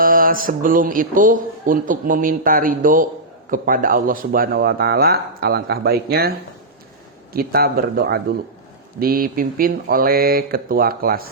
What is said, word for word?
Uh, sebelum itu, untuk meminta ridho kepada Allah Subhanahu wa Ta'ala, alangkah baiknya kita berdoa dulu, dipimpin oleh ketua kelas.